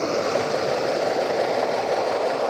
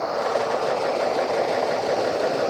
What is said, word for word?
(no speech)